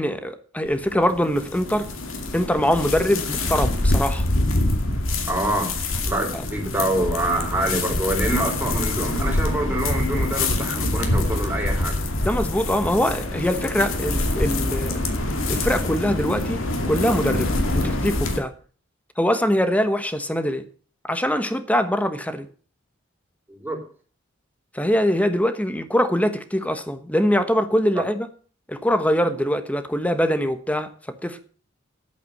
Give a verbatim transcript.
الفكره برضو ان في انتر انتر معاهم مدرب محترم بصراحه. اه لا التكتيك بتاعه عالي برضه، لان اصلا من دون انا شايف برضه ان هو من دون مدرب بتاعهم ما كانوش هيوصلوا لاي حاجه. ده مظبوط. اه ما هو هي الفكره ال- ال- الفرق كلها دلوقتي كلها مدرب وتكتيك وبتاع. هو اصلا هي الريال وحشه السنه دي ليه؟ عشان انشيلوتي قاعد بره بيخرب. بالظبط. فهي هي دلوقتي الكره كلها تكتيك اصلا، لان يعتبر كل صح. اللعيبه الكره اتغيرت دلوقتي بقت كلها بدني وبتاع فبتفرق.